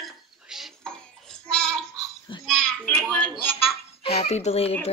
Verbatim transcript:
Happy belated birthday.